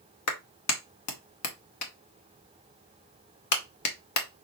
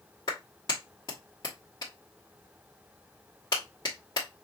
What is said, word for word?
(no speech)